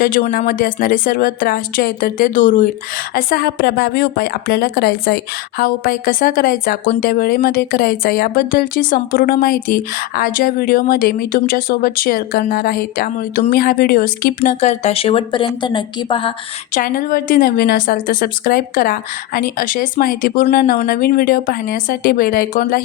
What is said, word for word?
आपल्या जीवनामध्ये असणारे सर्व त्रास जे आहेत तर ते दूर होईल. असा हा प्रभावी उपाय आपल्याला करायचा आहे. हा उपाय कसा करायचा, कोणत्या वेळेमध्ये करायचा याबद्दलची संपूर्ण माहिती आज या व्हिडिओमध्ये मी तुमच्यासोबत शेअर करणार आहे. त्यामुळे तुम्ही हा व्हिडिओ स्किप न करता शेवटपर्यंत नक्की पहा. चॅनलवरती नवीन असाल तर सबस्क्राईब करा आणि असेच माहितीपूर्ण नवनवीन व्हिडिओ पाहण्यासाठी बेल आयकॉनला